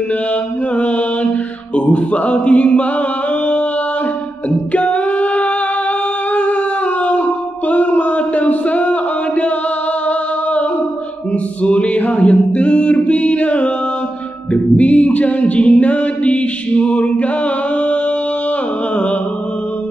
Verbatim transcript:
kenangan. Oh Fatimah, engkau permata saadah, solehah yang terbina demi janji di syurga.